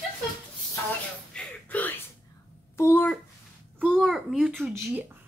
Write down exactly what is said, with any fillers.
Guys, full art, full art Mewtwo G.